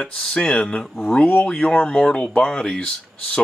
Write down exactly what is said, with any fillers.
Let sin rule your mortal bodies so